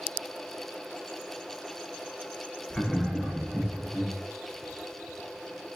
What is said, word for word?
(no speech)